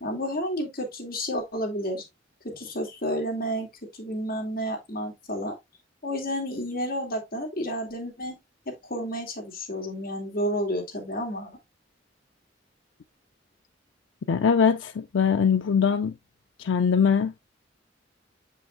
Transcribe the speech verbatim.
Ya, bu herhangi bir kötü bir şey olabilir. Kötü söz söyleme, kötü bilmem ne yapmak falan. O yüzden, hani, iyilere odaklanıp irademi hep korumaya çalışıyorum. Yani zor oluyor tabii ama. Ya evet ve hani buradan kendime